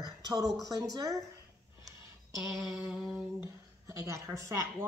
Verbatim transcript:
Total Cleanser, and I got her fat water.